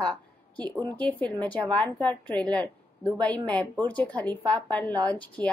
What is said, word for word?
था कि उनकी फिल्म जवान का ट्रेलर दुबई में बुर्ज खलीफा पर लॉन्च किया